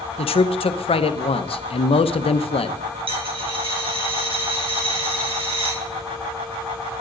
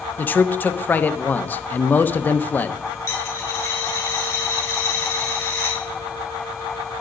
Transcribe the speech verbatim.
The troops took fright at once, and most of them fled.